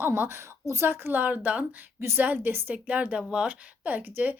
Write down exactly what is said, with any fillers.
ama uzaklardan güzel destekler de var. Belki de